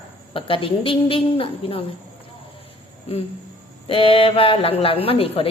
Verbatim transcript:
ปากกระดิ่งดิ้งดิ้งนั่นพี่น้องอืมแต่ว่าหลังๆมันนี่ขอได้